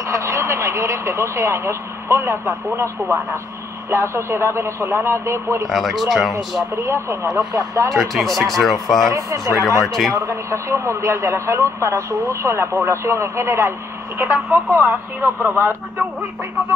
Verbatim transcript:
de mayores de doce años con las vacunas cubanas. La Sociedad Venezolana de Puericultura y Pediatría señaló que Abdala y Soberana carecen del aval de la Organización Mundial de la Salud para su uso en la población en general y que tampoco ha sido probado.